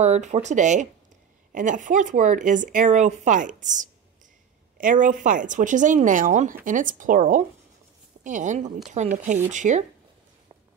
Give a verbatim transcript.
word for today, and that fourth word is aerophytes. Aerophytes, which is a noun, and it's plural. And let me turn the page here.